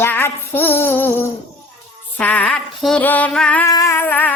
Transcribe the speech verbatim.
আছি সাথীরে মালা